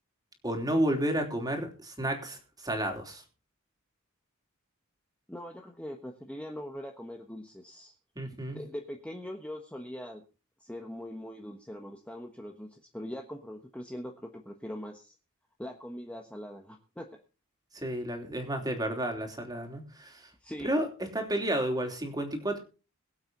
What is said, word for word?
O no volver a comer snacks salados. No, yo creo que preferiría no volver a comer dulces. De, Ujú. de pequeño yo solía ser muy, muy dulcero, me gustaban mucho los dulces, pero ya conforme fui creciendo creo que prefiero más la comida salada, ¿no? Sí, la- es más de verdad la salada, ¿no? Sí, Pero está peleado igual, cincuenta y cuatro.